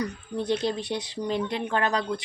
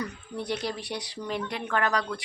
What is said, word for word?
নিজেকে বিশেষ মেনটেন করা বা গুছিয়ে